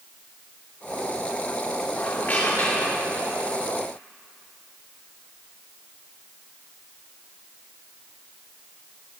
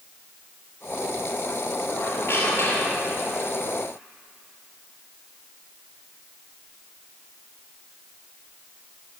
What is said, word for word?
(no speech)